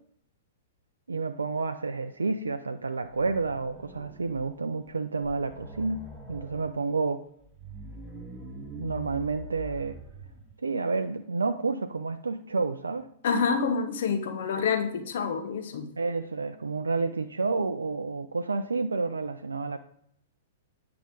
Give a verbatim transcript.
y me pongo a hacer ejercicio, a saltar la cuerda o cosas así. Me gusta mucho el tema de la cocina. Entonces me pongo normalmente, sí, a ver, no cursos, como estos shows, ¿sabes? Ajá, como, sí, como los reality shows y eso. Eso es, como un reality show o, o cosas así, pero relacionado a la